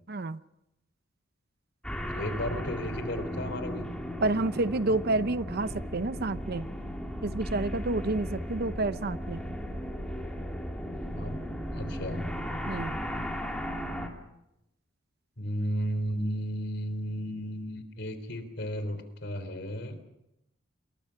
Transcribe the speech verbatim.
हाँ। तो एक बार में तो एक ही पैर होता है हमारा भी। पर हम फिर भी दो पैर भी उठा सकते हैं ना साथ में। इस बेचारे का तो उठ ही नहीं सकते दो पैर साथ में। अच्छा। हम्म। हम्म, एक ही पैर उठता है।